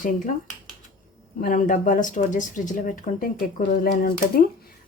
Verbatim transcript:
దీంట్లో మనం డబ్బాలో స్టోర్ చేసి ఫ్రిడ్జ్లో పెట్టుకుంటే ఇంకెక్కువ రోజులైనా ఉంటుంది.